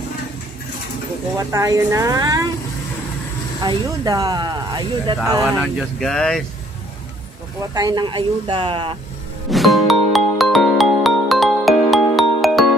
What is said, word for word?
Kukuha tayo ng ayuda. Ayuda tayo. Tawa ng Diyos, guys. Kukuha tayo ng ayuda.